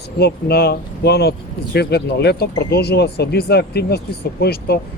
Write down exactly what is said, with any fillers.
склоп на планот Звездно лето продолжува со низа активности со кои што